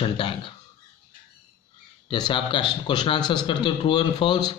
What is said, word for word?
Tag. जैसे आप question answers करते हो ट्रू एंड फॉल्स,